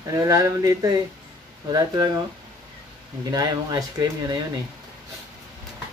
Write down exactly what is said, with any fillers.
Ano, wala naman dito eh. Wala talaga oh. Yung ginaya mong ice cream, yun na yun eh.